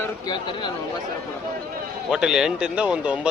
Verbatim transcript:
ಕೇಳ್ತಾರೆ, ನಾನು ಒಂಬತ್ತು ಸಾವಿರ ಕೊಡಪ್ಪ. ಹೋಟೆಲ್ ಎಂಟಿಂದ ಒಂದು ಒಂಬತ್ತು